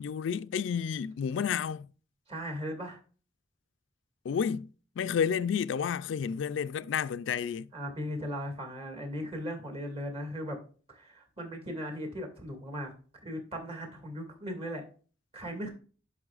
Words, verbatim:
ยูริไอหมูมะนาวใช่เคยเล่นปะอุ้ยไม่เคยเล่นพี่แต่ว่าเคยเห็นเพื่อนเล่นก็น่าสนใจดีอ่าพี่จะเล่าให้ฟังนะอันนี้คือเรื่องของเรนเลิร์นะคือแบบมันเป็นกีฬาที่ที่แบบสนุกมากๆคือตำนานของยุคหนึ่งเลยแหละใครไม่